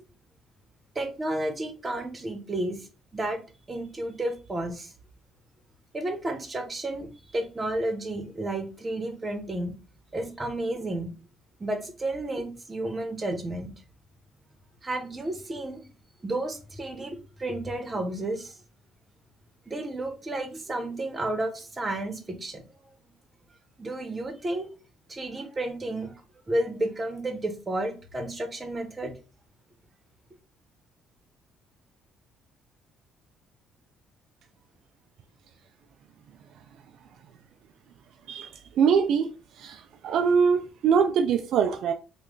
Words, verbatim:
Technology can't replace that intuitive pause. Even construction technology like three D printing is amazing, but still needs human judgment. Have you seen those three D printed houses? They look like something out of science fiction. Do you think three D printing will become the default construction method? Maybe, um, not the default, right?